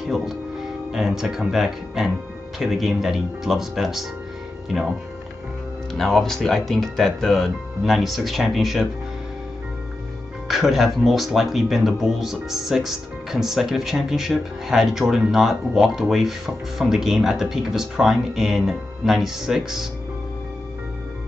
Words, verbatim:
killed, and to come back and play the game that he loves best, you know. Now obviously I think that the ninety-six championship could have most likely been the Bulls' sixth consecutive championship had Jordan not walked away from the game at the peak of his prime in ninety-six.